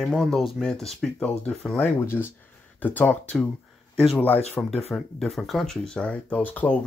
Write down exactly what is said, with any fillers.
came on those men to speak those different languages, to talk to Israelites from different different countries, all right? Those cloven